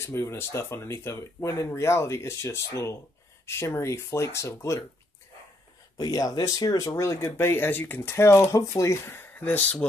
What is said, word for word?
moving and stuff underneath of it, when in reality it's just little shimmery flakes of glitter. But yeah, this here is a really good bait, as you can tell. Hopefully this will